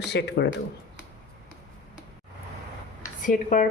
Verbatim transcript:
Set করে দেবো। Set করার